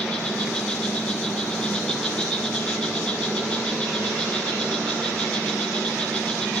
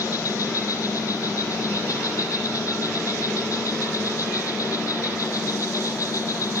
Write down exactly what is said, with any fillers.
(no speech)